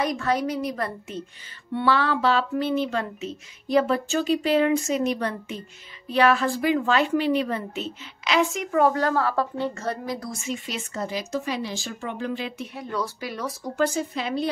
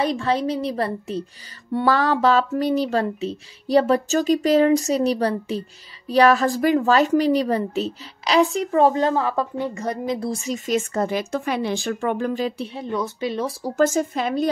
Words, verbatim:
भाई भाई में नहीं बनती, माँ बाप में नहीं बनती, या बच्चों की पेरेंट्स से नहीं बनती, या हस्बैंड वाइफ में नहीं बनती, ऐसी प्रॉब्लम आप अपने घर में दूसरी फेस कर रहे हैं, तो फाइनेंशियल प्रॉब्लम रहती है, लॉस पे लॉस, ऊपर से फैमिली